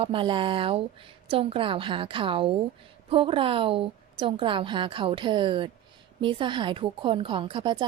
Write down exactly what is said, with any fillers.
มาแล้วจงกล่าวหาเขาพวกเราจงกล่าวหาเขาเถิดมิตรสหายทุกคนของข้าพเจ้า